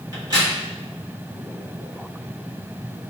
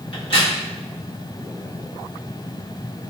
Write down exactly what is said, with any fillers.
(no speech)